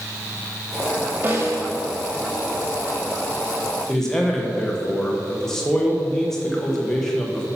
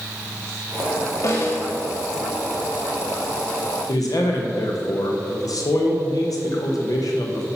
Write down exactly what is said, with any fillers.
It is evident, therefore, that the soil needs the cultivation of the